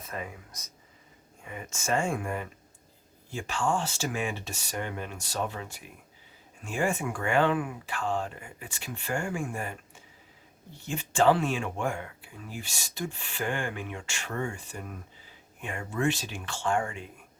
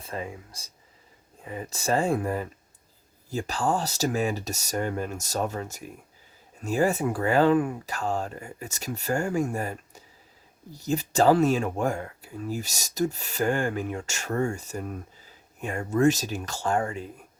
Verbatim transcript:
themes. You know, it's saying that your past demanded discernment and sovereignty. And the Earth and Ground card, it's confirming that you've done the inner work and you've stood firm in your truth and, you know, rooted in clarity.